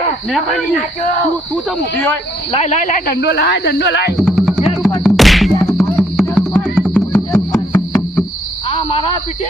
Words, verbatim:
ને પાણી તું તું તો ઊભી હોય લાય લાય લાય દંડો લાય દંડો લાય ઘેર ઉપર આ મારા પીઠે